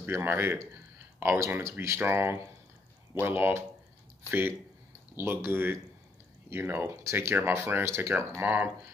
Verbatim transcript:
be in my head. I always wanted to be strong, well off, fit, look good, you know, take care of my friends, take care of my mom.